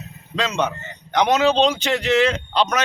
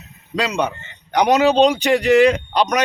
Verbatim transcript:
member এমনও বলছে যে আপনার